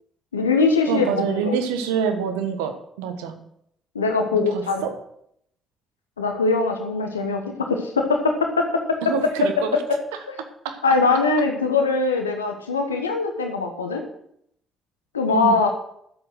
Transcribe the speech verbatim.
어 릴리슈슈의 맞아. 모든 것. 릴리슈슈의 모든 것. 맞아. 내가 너 보고 반 봤어? 나 그 영화 정말 재미없게 봤어. 나도 그럴 것 같아. 아니 나는 그거를 내가 중학교 일 학년 땐가 봤거든? 그 응. 막